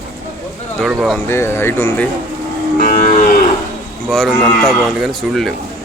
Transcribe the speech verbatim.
దూడ బాగుంది, హైట్ ఉంది, బాగుంది, అంతా బాగుంది, కానీ చూడలేవు.